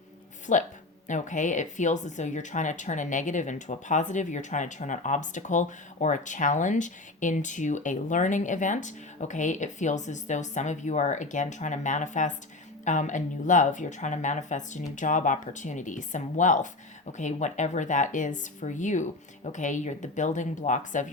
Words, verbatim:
flip. Okay, it feels as though you're trying to turn a negative into a positive. You're trying to turn an obstacle or a challenge into a learning event. Okay, it feels as though some of you are, again, trying to manifest um, a new love. You're trying to manifest a new job opportunity, some wealth. Okay, whatever that is for you. Okay, you're the building blocks of